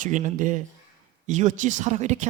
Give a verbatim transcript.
죽였는데 이 어찌 사라가 이렇게